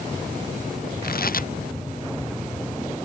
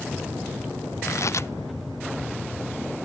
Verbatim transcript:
(no speech)